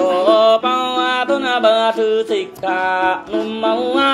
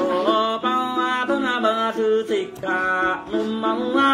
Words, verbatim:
bao na ba thư thịt cả num mau